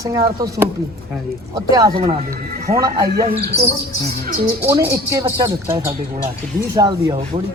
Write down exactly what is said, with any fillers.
ਸਿੰਘਾਰ ਤੋਂ ਸੂਪੀ ਹਾਂਜੀ ਇਤਿਹਾਸ ਬਣਾ ਦੇ ਹੁਣ ਆਈ ਆ ਹੀ ਤੇ ਉਹਨੇ ਇੱਕੇ ਬੱਚਾ ਦਿੱਤਾ ਹੈ ਸਾਡੇ ਕੋਲ ਆ ਕੇ ਵੀਹ ਸਾਲ ਦੀ ਆ ਉਹ ਕੁੜੀ